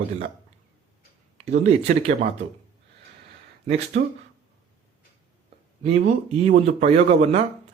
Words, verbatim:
ಆಗೋದಿಲ್ಲ. ಇದೊಂದು ಎಚ್ಚರಿಕೆ ಮಾತು. ನೆಕ್ಸ್ಟು, ನೀವು ಈ ಒಂದು ಪ್ರಯೋಗವನ್ನು